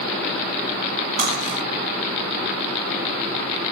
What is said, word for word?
(no speech)